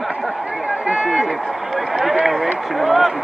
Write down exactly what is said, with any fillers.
This is it.